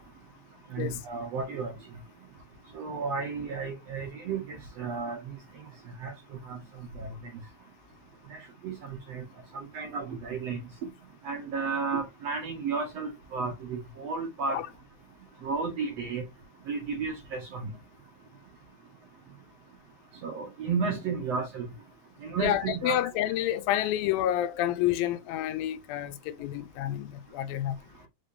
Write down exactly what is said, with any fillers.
and Yes. uh, what you achieve. So I, I, I really guess uh, these things has to have some guidelines. There should be some sort- some kind of guidelines, and uh, planning yourself uh, to the whole path throughout the day will give you stress only. So invest in yourself. Yeah, Invest in tell me your yourself. finally finally your conclusion uh, any uh, scheduling planning that what you have.